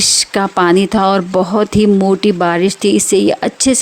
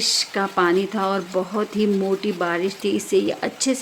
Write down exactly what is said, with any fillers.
का पानी था और बहुत ही मोटी बारिश थी, इससे ये अच्छे से